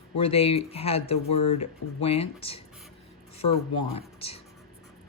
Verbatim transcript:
where they had the word went for want.